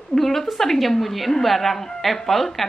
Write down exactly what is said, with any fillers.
dulu tuh sering nyembunyiin barang Apple kan